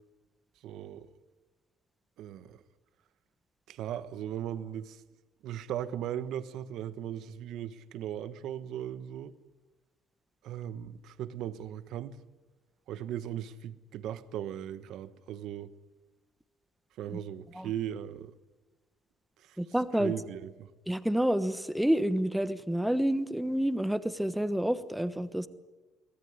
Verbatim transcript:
So, äh, klar, also wenn man jetzt eine starke Meinung dazu hatte, dann hätte man sich das Video natürlich genauer anschauen sollen, so. Ähm, hätte man es auch erkannt. Aber ich habe mir jetzt auch nicht so viel gedacht dabei gerade. Also, ich war einfach so, Ja. okay, äh, Ich das ist dachte halt, crazy einfach. ja genau, also es ist eh irgendwie relativ naheliegend irgendwie. Man hört das ja sehr, sehr oft einfach, dass